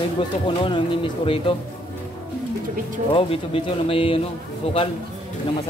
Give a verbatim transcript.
Yung gusto ko noon, naninis ko rito. Bicho-bicho. Oo, oh, bicho-bicho na may ano, sukal. Na